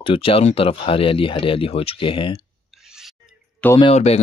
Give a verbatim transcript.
तो चारों तरफ हरियाली हरियाली हो चुके हैं। तो मैं और बैगन